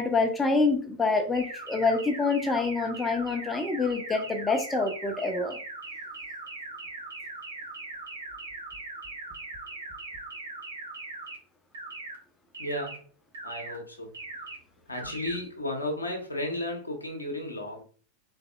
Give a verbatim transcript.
while trying while, while, while keep on trying on trying on trying, we'll get the best output ever. Yeah, I hope so. Actually, one of my friend learned cooking during lockdown.